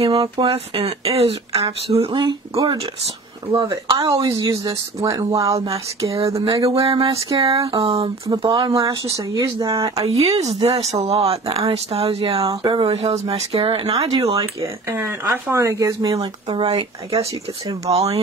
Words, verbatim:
came up with, and it is absolutely gorgeous. I love it. I always use this Wet n Wild mascara, the Mega Wear mascara, um, for the bottom lashes, so I use that. I use this a lot, the Anastasia Beverly Hills mascara, and I do like it. And I find it gives me like the right, I guess you could say, volume.